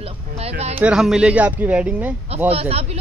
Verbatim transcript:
Bye bye. फिर हम मिलेंगे आपकी वेडिंग में बहुत जल्द।